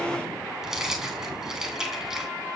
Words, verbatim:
(no speech)